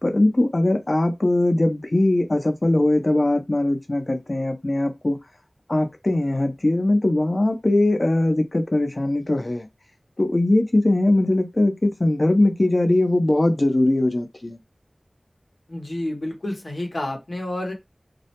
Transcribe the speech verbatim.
परंतु अगर आप जब भी असफल हुए तब आत्म-आलोचना करते हैं, अपने आप को आँकते हैं हर चीज़ में तो वहाँ पे अ, दिक्कत परेशानी तो है। तो ये चीज़ें हैं मुझे लगता है किस संदर्भ में की जा रही है वो बहुत ज़रूरी हो जाती है। जी, बिल्कुल सही कहा आपने और